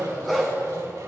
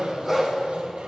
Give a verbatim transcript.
(no speech)